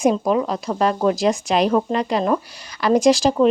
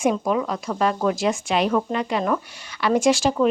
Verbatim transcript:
simple অথবা gorgeous যাই হোক না কেন আমি চেষ্টা করি